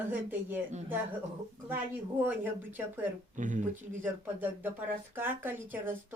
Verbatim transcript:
гэтые, угу. да, клали гонь, бы цяпер угу. по телевизору, да пораскакали через